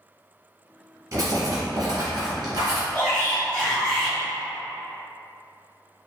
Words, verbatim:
(no speech)